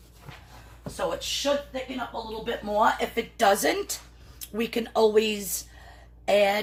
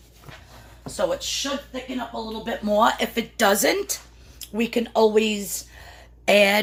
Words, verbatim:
So it should thicken up a little bit more. If it doesn't, we can always add